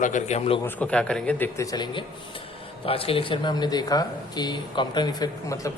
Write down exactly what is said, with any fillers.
करके हम लोग उसको क्या करेंगे देखते चलेंगे। तो आज के लेक्चर में हमने देखा कि कॉम्पटन इफेक्ट मतलब